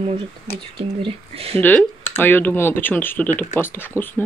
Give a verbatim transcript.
Может быть в киндере. Да? А я думала почему-то, что это паста вкусная.